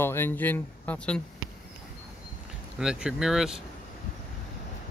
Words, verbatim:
Engine button, electric mirrors.